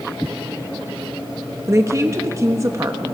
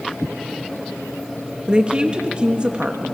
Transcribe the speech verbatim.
When they came to the king's apartment,